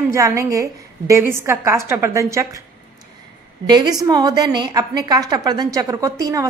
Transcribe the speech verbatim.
हम जानेंगे डेविस का काष्ठ अपर्दन चक्र। डेविस महोदय ने अपने काष्ठ अपर्दन चक्र को तीन